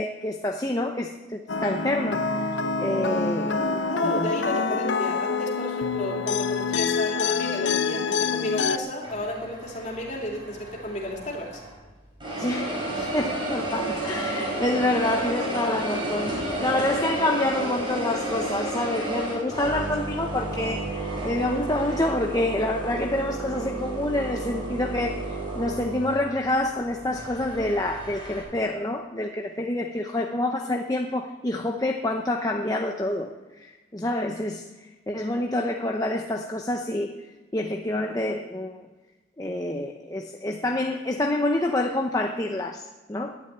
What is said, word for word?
que está así, ¿no? Que está enferma. Eh... No, de ahí la diferencia. Antes, por ejemplo, cuando conocías a una amiga le decías vete conmigo a casa, ahora conoces a una amiga y le dices vete conmigo al Starbucks. Sí, es verdad, tienes toda la razón. La verdad es que han cambiado un montón las cosas, ¿sabes? Me gusta hablar contigo porque me gusta mucho porque la verdad que tenemos cosas en común en el sentido que nos sentimos reflejadas con estas cosas de la, del crecer, ¿no? Del crecer y decir, joder, ¿cómo ha pasado el tiempo? Y jope, ¿cuánto ha cambiado todo? ¿Sabes? Es, es bonito recordar estas cosas y, y efectivamente eh, es, es, también, es también bonito poder compartirlas, ¿no?